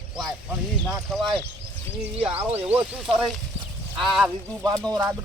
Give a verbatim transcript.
Y પણ ઈ ના ખવાય ઈ આળો એવો શું સરે આ રીતુ બાનો રાદ